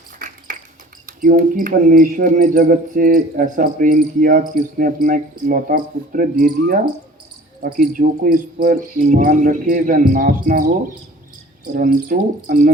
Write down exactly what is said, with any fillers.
क्योंकि परमेश्वर ने जगत से ऐसा प्रेम किया कि उसने अपना इकलौता पुत्र दे दिया, ताकि जो कोई इस पर ईमान रखे वह नाश ना हो परंतु अनंत